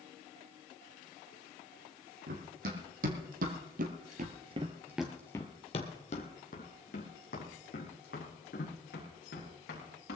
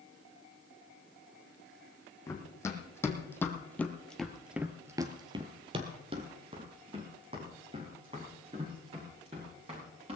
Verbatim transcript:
(no speech)